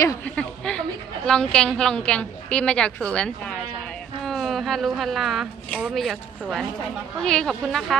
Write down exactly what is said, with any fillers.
ลองแกงลองแกงปีมาจากสวนใช่ใช่ฮัลโหลฮัลลาโอ้มาจากสวนโอเคขอบคุณนะคะ